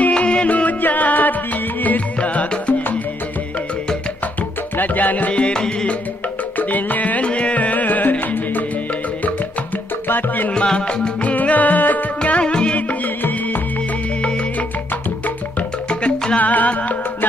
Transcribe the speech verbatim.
nu jadi saksi najan diri dinyenyeri batin mah nget ngahiji kecelak